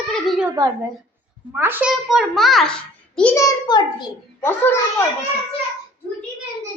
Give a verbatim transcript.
Video পারবে মাসের পর মাস, দিনের পর দিন, বছরের পর বছর।